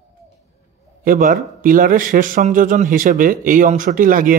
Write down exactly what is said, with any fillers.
এবার পিলারের শেষ সংযোজন হিসেবে এই অংশটি লাগিয়ে